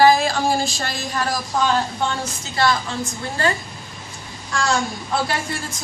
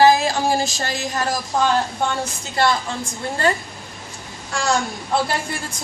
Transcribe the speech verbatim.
Today I'm going to show you how to apply a vinyl sticker onto the window. Um, I'll go through the